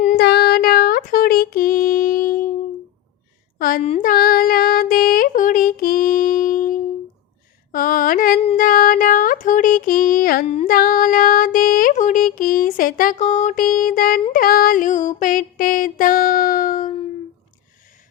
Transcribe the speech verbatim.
నాథుడికి అందాల దేవుడికి ఆనందనాథుడికి అందాల దేవుడికి శతకోటి దండాలు పెట్టేద్దాం.